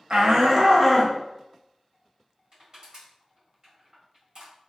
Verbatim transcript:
(no speech)